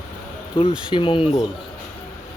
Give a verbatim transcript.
তুলসী মঙ্গল।